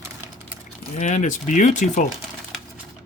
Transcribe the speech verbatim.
And it's beautiful.